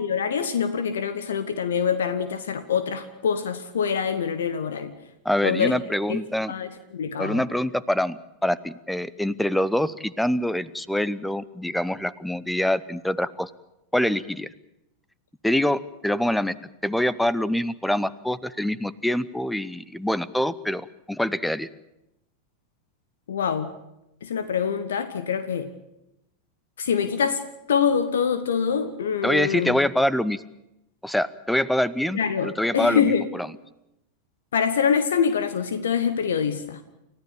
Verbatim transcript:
mi horario, sino porque creo que es algo que también me permite hacer otras cosas fuera de mi horario laboral. A ver, y Cuando una eso pregunta, es a ver, una complicado. pregunta para, para ti. Eh, entre los dos, quitando el sueldo, digamos, la comodidad, entre otras cosas, ¿cuál elegirías? Te digo, te lo pongo en la mesa. Te voy a pagar lo mismo por ambas cosas, el mismo tiempo y, bueno, todo, pero ¿con cuál te quedarías? Wow, es una pregunta que creo que si me quitas todo, todo, todo, Te voy a decir, te voy a mm, pagar lo mismo. O sea, te voy a pagar bien, pero claro. te voy a pagar lo mismo por ambos. Para ser honesta, mi corazoncito es de periodista.